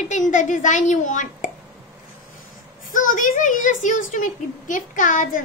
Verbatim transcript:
it in the design you want. So these are just used to make gift cards and